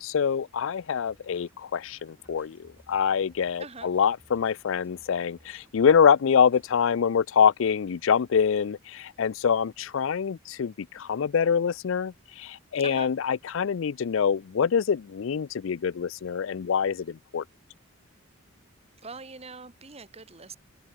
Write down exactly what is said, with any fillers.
So I have a question for you. I get a Uh-huh. lot from my friends saying, you interrupt me all the time when we're talking, you jump in. And so I'm trying to become a better listener. Uh-huh. And I kind of need to know, what does it mean to be a good listener and why is it important? Well, you know, being a good listener